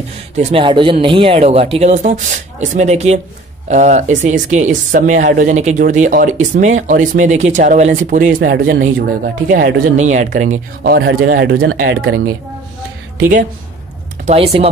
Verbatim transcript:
तो इसमें हाइड्रोजन नहीं ऐड होगा। ठीक है दोस्तों, इसमें देखिए इसे इसके इस सब में हाइड्रोजन एक एक जोड़ दिए और इसमें और इसमें देखिए चारों वैलेंसी पूरी, इसमें हाइड्रोजन नहीं जुड़ेगा। ठीक है, हाइड्रोजन नहीं ऐड करेंगे और हर जगह हाइड्रोजन ऐड करेंगे। ठीक है, तो आइए सिग्मा